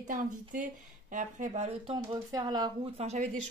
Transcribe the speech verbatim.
été invitée et après bah, le temps de refaire la route, enfin j'avais des choses